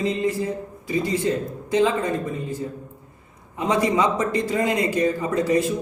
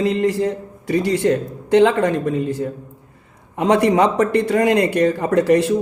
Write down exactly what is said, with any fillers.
બનેલી છે, ત્રીજી છે તે લાકડાની બનેલી છે. આમાંથી માપપટ્ટી ત્રણેયને કે આપણે કહીશું